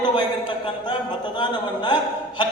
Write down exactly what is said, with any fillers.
ವಾಗಿರ್ತಕ್ಕಂಥ ಮತದಾನವನ್ನ